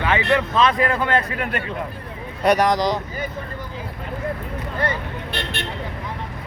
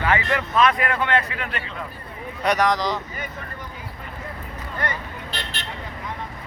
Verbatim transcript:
লাইভের ফার্স্ট এরকম অ্যাক্সিডেন্ট দেখলাম। হ্যাঁ দাদা